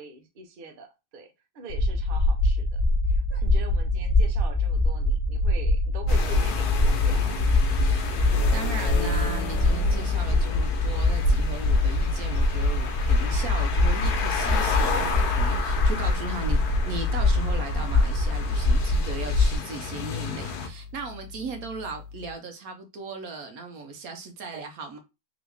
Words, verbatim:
一些的，对，那个也是超好吃的。那你觉得我们今天介绍了这么多，你你会你都会推荐给朋友吗？当然啦，你今天介绍了这么多，再结合我的意见，我觉得我等一下我就会立刻写写就告诉他，你你到时候来到马来西亚旅行，记得要吃这些面类。那我们今天都聊聊的差不多了，那我们下次再聊好吗？